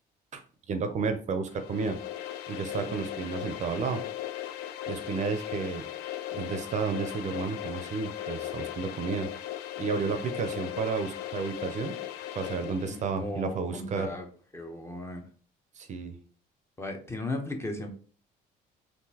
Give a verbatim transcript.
yendo a comer, fue a buscar comida. Y yo estaba con Espina sentado al lado. Y Espina es que, ¿dónde está? ¿Dónde está? Yo, hermano, ¿cómo así? Pues estaba buscando comida. Y abrió la aplicación para buscar la ubicación, para saber dónde estaba. Y la fue a Oh, buscar. ya, qué bueno. Sí, Vale, tiene una aplicación